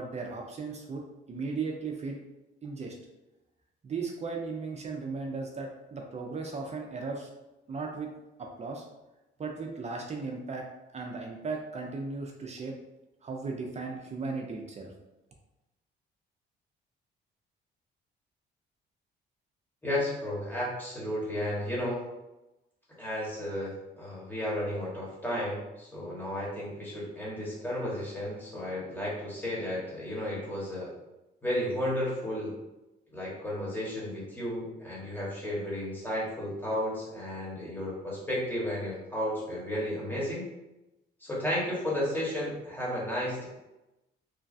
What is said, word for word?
their options would immediately feel unjust. This quiet invention reminds us that the progress often arrives not with applause but with lasting impact, and the impact continues to shape how we define humanity itself. Yes, bro, absolutely. And you know, as uh, uh, we are running out of time, so now I think we should end this conversation. So I'd like to say that, uh, you know, it was a very wonderful like conversation with you, and you have shared very insightful thoughts, and your perspective and your thoughts were really amazing. So thank you for the session. Have a nice day.